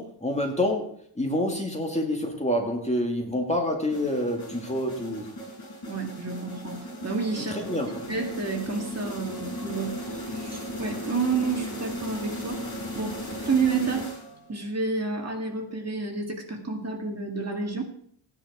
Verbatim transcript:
en même temps, ils vont aussi se renseigner sur toi. Donc, euh, ils ne vont pas rater euh, que tu fautes. Ou... Ouais, je comprends. Bah oui, ils cherchent Très bien. des bêtes, euh, comme ça. euh, bon. Ouais, non, non, je suis d'accord avec toi. Bon, première étape, je vais euh, aller repérer les experts comptables de, de la région.